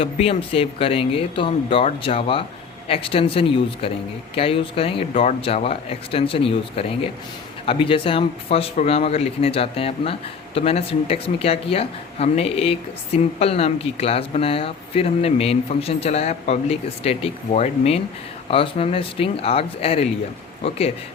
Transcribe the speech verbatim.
जब भी हम सेव करेंगे तो हम डॉट जावा एक्सटेंशन यूज़ करेंगे। क्या यूज़ करेंगे? डॉट जावा एक्सटेंशन यूज़ करेंगे। अभी जैसे हम फर्स्ट प्रोग्राम अगर लिखने चाहते हैं अपना, तो मैंने सिंटेक्स में क्या किया, हमने एक सिंपल नाम की क्लास बनाया, फिर हमने मेन फंक्शन चलाया, पब्लिक स्टैटिक वॉइड मेन, और उसमें हमने स्ट्रिंग आर्ग्स एरे लिया। ओके,